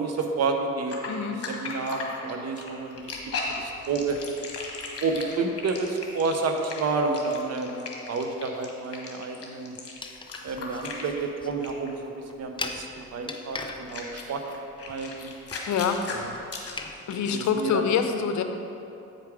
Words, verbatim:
sopporto que Uhum. Seminar, Vorlesungen, Probe Probepunkte Vorsatzahl und dann, ähm, baue ich da halt meine eigenen, ähm, Lernfläche drumherum, so wie es mir am besten reinpasst und auch Sport rein. Ja. Wie strukturierst du denn